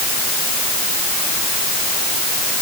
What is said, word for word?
(no speech)